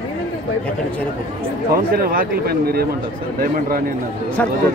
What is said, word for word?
పవన్ కళ్యాణ్ వాకిల పైన మీరు ఏమంటారు సార్? డైమండ్ రాణి అన్నారు సార్.